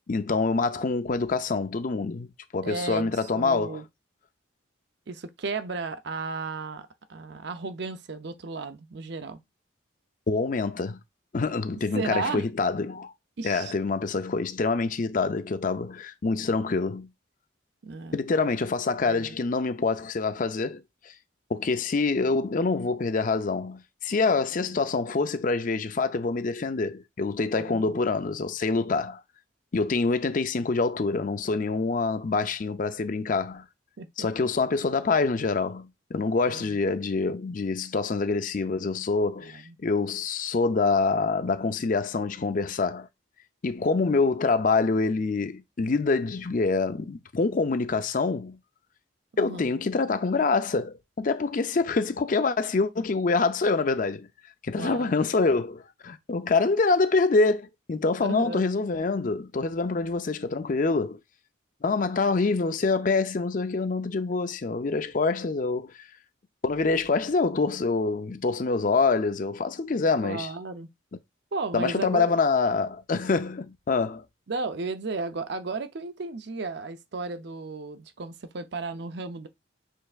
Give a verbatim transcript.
Então eu mato com, com educação, todo mundo. Tipo, a pessoa É, me tratou mal. isso, isso quebra a, a arrogância do outro lado, no geral. Ou aumenta. Teve um cara que ficou Será? irritado. É, Ixi. teve uma pessoa que ficou extremamente irritada, que eu tava muito tranquilo. É, Literalmente, eu faço a cara de que não me importa o que você vai fazer, porque se eu, eu não vou perder a razão. Se a, se a situação fosse para as vezes de fato, eu vou me defender. Eu lutei taekwondo por anos, eu sei lutar. E eu tenho um e oitenta e cinco de altura, eu não sou nenhum ah, baixinho para se brincar. Só que eu sou uma pessoa da paz no geral. Eu não gosto de, de, de situações agressivas. Eu sou eu sou da, da conciliação de conversar. E como o meu trabalho ele lida de- é, com comunicação, eu tenho uhum, que tratar com graça. Até porque se, se qualquer vacilo, que o errado sou eu, na verdade. Quem tá claro. trabalhando sou eu. O cara não tem nada a perder. Então eu falo, não, tô Aham. resolvendo. Tô resolvendo o problema de vocês, fica tranquilo. Não, mas tá horrível, você é péssimo, não sei o que, eu não tô de boa, assim, ó. Eu viro as costas, eu. Quando eu virei as costas, eu torço, eu torço meus olhos, eu faço o que eu quiser, mas. Claro. Pô, Ainda mais que mas eu trabalhava agora. na. Ah, Não, eu ia dizer, agora, agora que eu entendi a, a história do, de como você foi parar no ramo